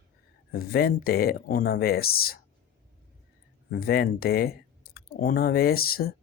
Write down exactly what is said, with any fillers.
Vente una vez. Vente una vez